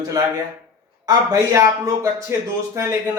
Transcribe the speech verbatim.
चला गया। अब भाई आप लोग अच्छे दोस्त हैं लेकिन